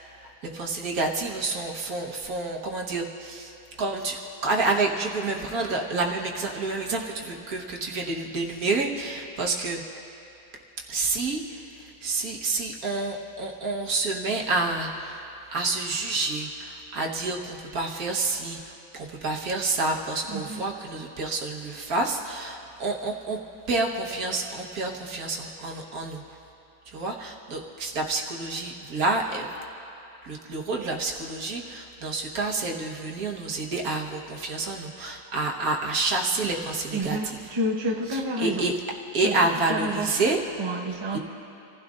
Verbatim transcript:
Les pensées négatives sont, font, font comment dire, comme tu, avec, avec, je peux même prendre la même exemple, le même exemple que tu, peux, que, que tu viens d'énumérer, parce que si, si, si on, on, on se met à, à se juger, à dire qu'on ne peut pas faire ci, qu'on ne peut pas faire ça, parce qu'on mm-hmm. voit que d'autres personnes le fassent, on, on, on perd confiance, on perd confiance en, en, en nous. Tu vois? Donc la psychologie, là, le, le rôle de la psychologie, dans ce cas, c'est de venir nous aider à avoir confiance en nous, à, à, à chasser les pensées négatives. Mm-hmm. tu, tu as tout à fait et, et, et à valoriser.